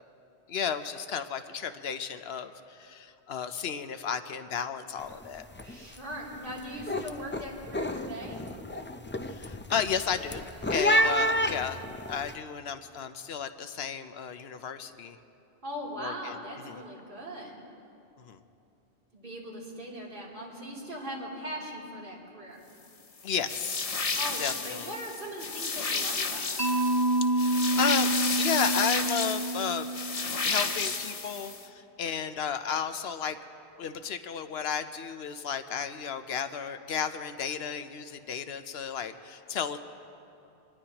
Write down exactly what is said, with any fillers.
Yeah, it was just kind of like the trepidation of, uh, seeing if I can balance all of that. Sure. Now, do you still work at Career today? Uh, yes, I do, and, uh, yeah, I do, and I'm s I'm still at the same, uh, university Oh, wow, working. that's Mhm, really good mhm. to be able to stay there that long. So you still have a passion for that career? Yes, Oh, great. What definitely. are some of the things that you love about it? Um, yeah, I love, uh, helping people, and, uh, I also like in particular, what I do is, like, I, you know, gather gathering data and using data to, like, tell